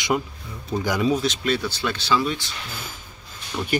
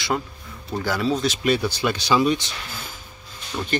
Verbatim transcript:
We're gonna move this plate that's like a sandwich. Okay.